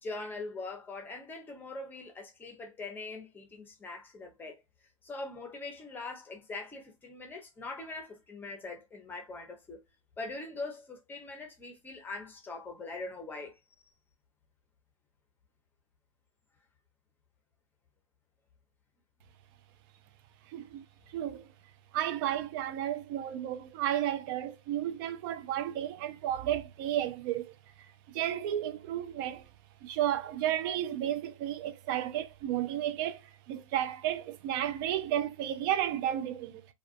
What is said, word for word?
journal, workout, and then tomorrow we'll uh, sleep at ten a m eating snacks in a bed. So our motivation lasts exactly fifteen minutes, not even a fifteen minutes at, in my point of view. But during those fifteen minutes, we feel unstoppable. I don't know why. True. I buy planners, notebooks, highlighters, use them for one day and forget they exist. Gen Z improvement jo- journey is basically excited, motivated, distracted, snack break, then failure, and then repeat.